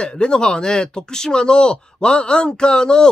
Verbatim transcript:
レノファはね、徳島のワンアンカーの